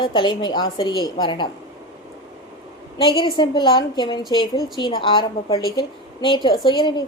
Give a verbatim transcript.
தலைமை ஆசிரியை மரணம். நெகிரி செம்பிலான் கெமின்சேவில் சீன ஆரம்ப பள்ளியில் நேற்று சுயநிலை